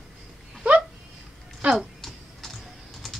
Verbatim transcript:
What? Oh.